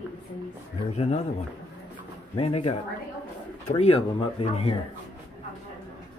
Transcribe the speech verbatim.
There's another one. Man, they got three of them up in here.